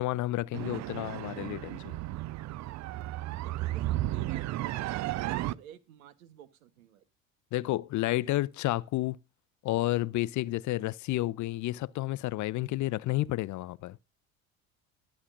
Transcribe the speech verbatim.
सामान हम रखेंगे उतना हमारे लिए टेंशन। एक माचिस बॉक्स रखेंगे भाई। देखो लाइटर, चाकू और बेसिक जैसे रस्सी हो गई, ये सब तो हमें सर्वाइविंग के लिए रखना ही पड़ेगा वहाँ पर।